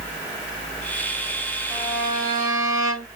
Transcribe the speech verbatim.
(no speech)